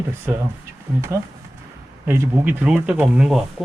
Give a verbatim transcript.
됐어요. 지금 보니까 이제 목이 들어올 데가 없는 것 같고